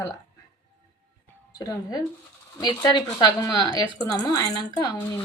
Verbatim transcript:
అలా చూడండి. మిగతా ఇప్పుడు సగం వేసుకుందాము, అయినాక